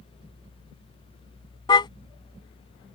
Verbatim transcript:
(no speech)